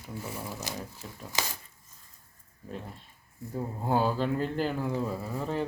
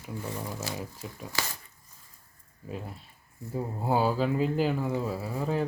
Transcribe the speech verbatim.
ഇഷ്ടമുണ്ടോ? ഇത് ബോഗൺവില്ലയാണോ അത് വേറെ